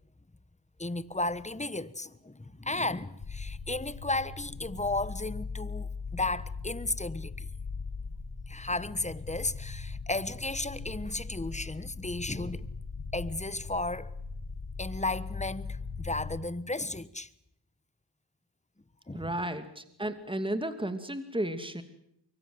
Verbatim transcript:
inequality begins. And inequality evolves into that instability. Having said this, educational institutions they should exist for enlightenment rather than prestige. Right. And another concentration.